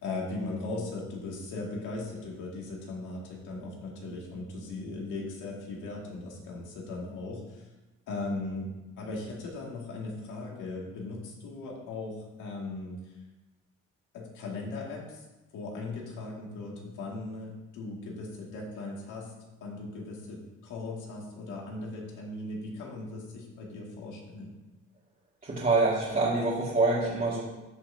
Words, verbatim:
äh, wie man raushört, du bist sehr begeistert über diese Thematik dann auch natürlich und du sie legst sehr viel Wert in das Ganze dann auch. Ähm, aber ich hätte dann noch eine Frage. Benutzt du auch ähm, Kalender-Apps, wo eingetragen wird, wann du gewisse Deadlines hast, wann du gewisse Calls hast oder andere Termine? Wie kann man das sich bei dir vorstellen? Total, also ich plane die Woche vorher nicht immer so